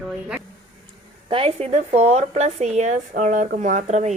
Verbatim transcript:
guys ഇത് four plus years ഉള്ളവർക്ക് മാത്രമേ